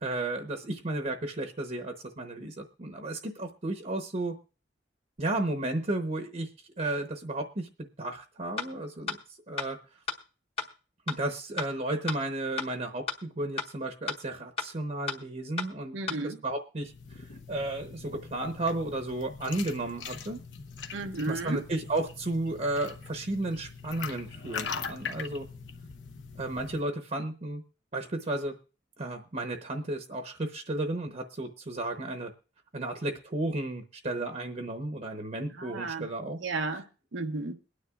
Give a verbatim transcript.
äh, dass ich meine Werke schlechter sehe, als das meine Leser tun. Aber es gibt auch durchaus so, ja, Momente, wo ich, äh, das überhaupt nicht bedacht habe. Also, das, äh dass, äh, Leute meine meine Hauptfiguren jetzt zum Beispiel als sehr rational lesen und ich das Mhm. überhaupt nicht, äh, so geplant habe oder so angenommen hatte, was dann Mhm. natürlich auch zu, äh, verschiedenen Spannungen führen kann. Also, äh, manche Leute fanden beispielsweise äh, meine Tante ist auch Schriftstellerin und hat sozusagen eine eine Art Lektorenstelle eingenommen oder eine Ah, Mentorenstelle auch. ja. Mhm.